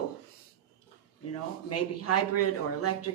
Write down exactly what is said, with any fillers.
you know, maybe hybrid or electric.